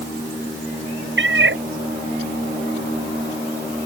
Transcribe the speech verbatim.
(no speech)